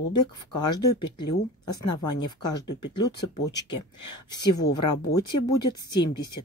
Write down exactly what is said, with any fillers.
столбик в каждую петлю основания, в каждую петлю цепочки. Всего в работе будет семьдесят